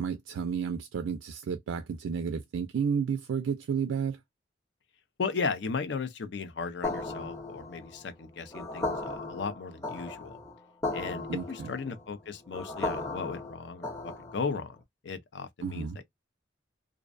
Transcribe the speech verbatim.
might tell me I'm starting to slip back into negative thinking before it gets really bad? Well, yeah, you might notice you're being harder on yourself or maybe second guessing things uh, a lot more than usual. And if you're Okay. starting to focus mostly on what went wrong or what could go wrong, it often means Hmm. that